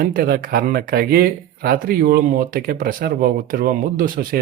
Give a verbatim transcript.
ಅಂತ್ಯದ ಕಾರಣಕ್ಕಾಗಿ ರಾತ್ರಿ ಏಳು ಮೂವತ್ತಕ್ಕೆ ಪ್ರಸಾರವಾಗುತ್ತಿರುವ ಮುದ್ದು ಸೊಸೆ